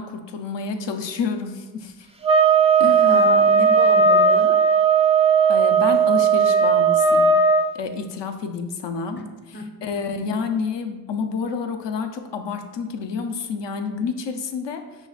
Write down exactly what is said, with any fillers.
kurtulmaya çalışıyorum. Ha, ne bağımlılığı? Eee, ben alışveriş bağımlısıyım. Eee, itiraf edeyim sana. Hı. Eee, yani ama bu aralar o kadar çok abarttım ki biliyor musun? Yani gün içerisinde